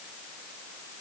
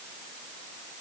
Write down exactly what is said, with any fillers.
(no speech)